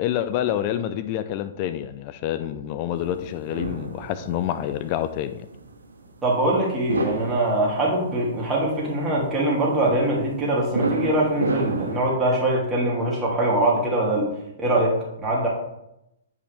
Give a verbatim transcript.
الا بقى لو ريال مدريد ليها كلام تاني يعني، عشان هم دلوقتي شغالين وحاسس ان هم هيرجعوا تاني يعني. طب بقول لك ايه، يعني انا حابب حابب فكره ان احنا نتكلم برضو على ريال مدريد كده، بس ما تيجي ايه رايك ننزل نقعد بقى شويه نتكلم ونشرب حاجه مع بعض كده بدل، ايه رايك نعدي